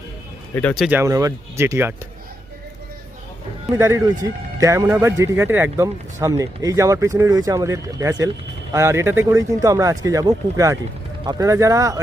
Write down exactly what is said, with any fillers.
এটা হচ্ছে diamond Harbour jetty ঘাট। আমি দাঁড়িয়ে রয়েছি ডায়মন্ড হারবার জেটি ঘাটের একদম সামনে। এই যে আমার পেছনে রয়েছে আমাদের ভ্যাসেল, আর এটাতে করেই কিন্তু আমরা আজকে যাব কুকড়াহাটি। আপনারা যারা